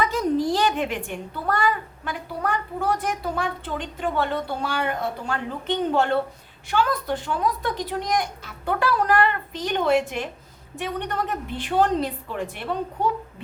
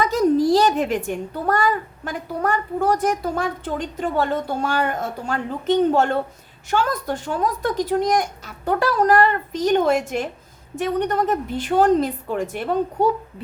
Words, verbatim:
তোমাকে নিয়ে ভেবেছেন, তোমার মানে তোমার পুরো যে তোমার চরিত্র বলো, তোমার তোমার লুকিং বলো, সমস্ত সমস্ত কিছু নিয়ে এতটা ওনার ফিল হয়েছে যে উনি তোমাকে ভীষণ মিস করেছে এবং খুব